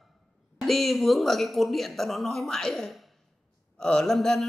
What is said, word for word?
Đi vướng vào cái cột điện tao nó nói mãi rồi. Ở London